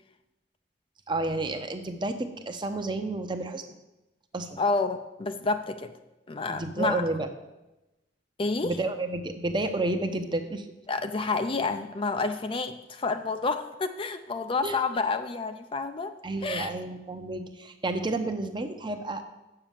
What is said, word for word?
اه يعني انت بدايتك سامو زين وتامر حسني اصلا. اه بالظبط كده. دي ما بداية مع قريبة. بداية ايه. قريبة ج- بداية قريبة جدا. دي حقيقة، ما هو ألفينات فالموضوع موضوع صعب قوي يعني، فاهمة. ايوه ايوه فاهمك. يعني كده بالنسبة لك هيبقى